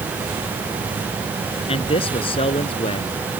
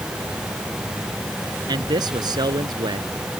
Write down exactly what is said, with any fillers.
And this was Selwyn's way.